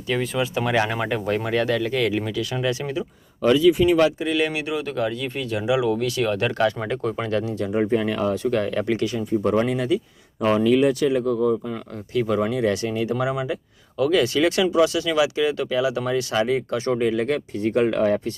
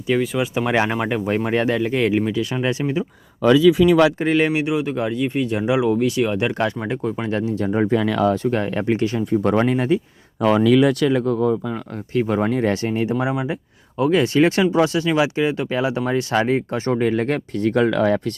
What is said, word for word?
ત્રેવીસ વર્ષ તમારે આના માટે વયમર્યાદા એટલે કે એજ લિમિટેશન રહેશે મિત્રો। અરજી ફીની વાત કરી લઈએ મિત્રો તો કે અરજી fee general, OBC, other caste માટે કોઈપણ જાતની જનરલ ફી અને શું કહેવાય એપ્લિકેશન ફી ભરવાની નથી, નીલ છે એટલે કે કોઈ પણ ફી ભરવાની રહેશે નહીં તમારા માટે। ઓકે, સિલેક્શન પ્રોસેસની વાત કરીએ તો પહેલાં તમારી શારીરિક કસોટી એટલે કે ફિઝિકલ એફિશિયન્સી